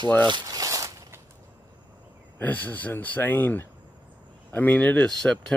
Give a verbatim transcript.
left. This is insane. I mean, it is September.